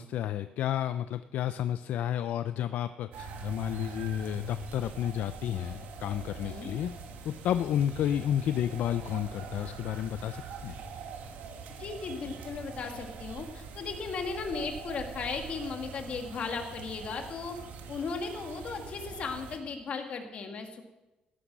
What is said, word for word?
समस्या है? क्या मतलब क्या समस्या है? और जब आप अ, मान लीजिए दफ़्तर अपने जाती हैं काम करने के लिए, तो तब उनकी उनकी देखभाल कौन करता है? उसके बारे में बता सकती हैं? जी, जी, बिल्कुल मैं बता सकती हूँ। तो देखिए मैंने ना मेड को रखा है कि मम्मी का देखभाल आप करिएगा, तो उन्होंने तो वो तो अच्छे से शाम तक देखभाल करते हैं। मैं सु